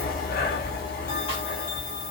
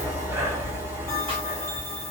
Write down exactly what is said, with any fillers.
(no speech)